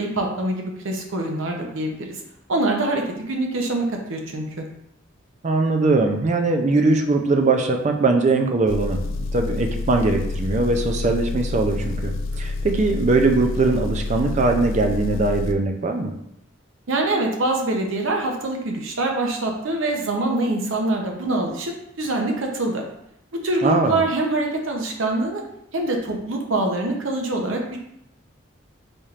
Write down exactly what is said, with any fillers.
patlama gibi klasik oyunlar da diyebiliriz. Onlar da hareketi günlük yaşama katıyor çünkü. Anladım. Yani yürüyüş grupları başlatmak bence en kolay olanı. Tabii ekipman gerektirmiyor ve sosyalleşmeyi sağlıyor çünkü. Peki böyle grupların alışkanlık haline geldiğine dair bir örnek var mı? Yani evet, bazı belediyeler haftalık yürüyüşler başlattı ve zamanla insanlar da buna alışıp düzenli katıldı. Bu tür Aa, gruplar hem hareket alışkanlığını hem de topluluk bağlarını kalıcı olarak